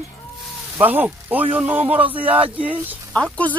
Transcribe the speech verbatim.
baho uyu ni umurozi yagiye akuze